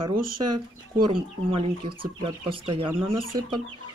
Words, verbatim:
хорошая. Корм у маленьких цыплят постоянно насыпан.